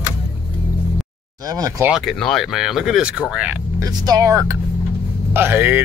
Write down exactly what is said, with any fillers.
Seven o'clock at night, man. Look at this crap. It's dark. I hate it.